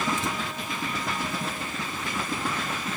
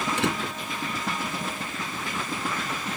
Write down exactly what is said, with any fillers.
(no speech)